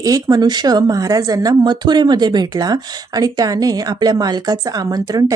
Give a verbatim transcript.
एक मनुष्य महाराजांना मथुरेमध्ये भेटला आणि त्याने आपल्या मालकाचं आमंत्रण